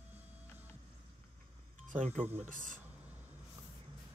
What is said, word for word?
さんきょくめです。